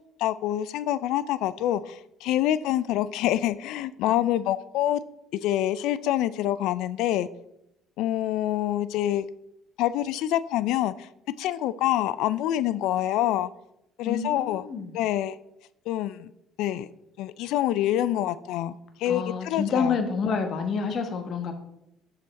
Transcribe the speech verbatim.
다고 생각을 하다가도 계획은 그렇게 마음을 먹고 이제 실전에 들어가는데 어 이제 발표를 시작하면 그 친구가 안 보이는 거예요. 그래서 음. 네 좀 네 좀 이성을 잃는 것 같아요. 계획이 아 긴장을 틀어져요. 정말 많이 하셔서 그런가